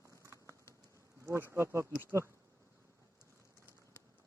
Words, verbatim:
boşluğa takmıştık.